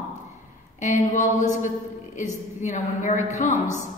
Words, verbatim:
And while Elizabeth is, you know, when Mary comes,